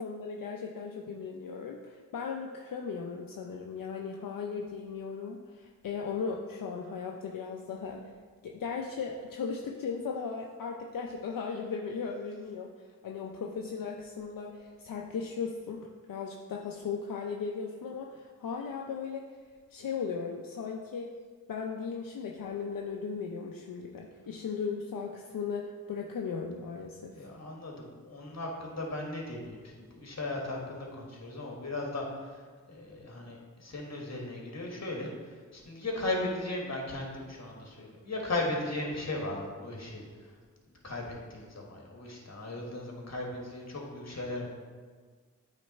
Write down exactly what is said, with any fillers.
insanlara gerçekten çok imreniyorum. Ben kıramıyorum sanırım. Yani hayır diyemiyorum. E, onu şu an hayatta biraz daha... Gerçi çalıştıkça insan artık gerçekten hayır demeyi öğreniyor. Hani o profesyonel kısımda sertleşiyorsun. Birazcık daha soğuk hale geliyorsun ama hala böyle şey oluyorum. Sanki ben değilmişim de kendimden ödün veriyormuşum gibi. İşin duygusal kısmını bırakamıyorum maalesef. Ya anladım. Onun hakkında ben ne diyebilirim? Şimdi bu iş hayatı hakkında konuşuyoruz ama biraz da e, hani senin özeline giriyor. Şöyle, şimdi ya kaybedeceğim, ben kendim şu anda söylüyorum. Ya kaybedeceğim bir şey var o işi kaybettiğin zaman, ya o işten ayrıldığın zaman kaybedeceğin çok büyük şeyler